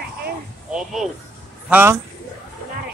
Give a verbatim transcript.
Almost. Huh?